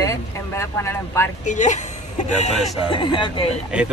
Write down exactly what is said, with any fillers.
En vez de ponerlo en parque. Ya ustedes saben. Okay. Esto